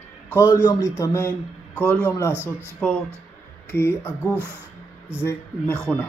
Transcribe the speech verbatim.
כל יום להתאמן, כל יום לעשות ספורט, כי הגוף זה מכונה.